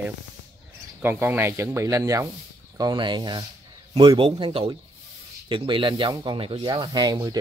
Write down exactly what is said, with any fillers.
Còn con này chuẩn bị lên giống. Con này à, mười bốn tháng tuổi, chuẩn bị lên giống. Con này có giá là hai mươi triệu.